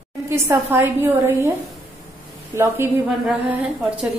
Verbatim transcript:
की सफाई भी हो रही है, लौकी भी बन रहा है। और चलिए